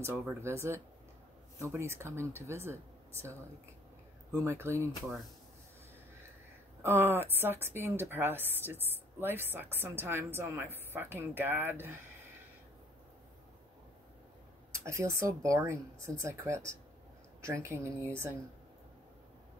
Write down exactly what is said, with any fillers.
over to visit. Nobody's coming to visit, so like, who am I cleaning for? Oh, it sucks being depressed. It's life sucks sometimes. Oh my fucking god. I feel so boring since I quit drinking and using.